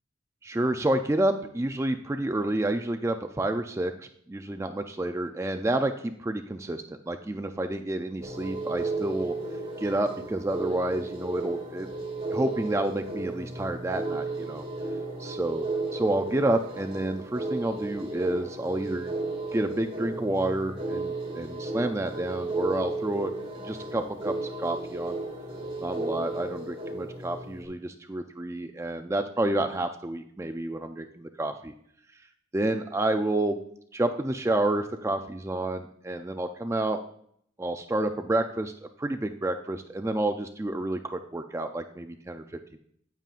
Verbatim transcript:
Sure. So I get up usually pretty early. I usually get up at five or six, usually not much later, and that I keep pretty consistent. Like, even if I didn't get any sleep, I still will get up because otherwise, you know, it'll it hoping that'll make me at least tired that night, you know. So so I'll get up, and then the first thing I'll do is I'll either get a big drink of water and and slam that down, or I'll throw a, just a couple cups of coffee on. Not a lot. I don't drink too much coffee, usually just two or three, and that's probably about half the week maybe when I'm drinking the coffee. Then I will jump in the shower if the coffee's on, and then I'll come out, I'll start up a breakfast, a pretty big breakfast, and then I'll just do a really quick workout, like maybe ten or fifteen.